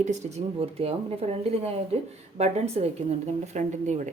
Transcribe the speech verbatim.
Stitching പൂർത്തിയാവും. പിന്നെ ഫ്രണ്ടിൽ ഞാനൊരു ബട്ടൺസ് വെക്കുന്നുണ്ട് നമ്മുടെ ഫ്രണ്ടിൻ്റെ ഇവിടെ.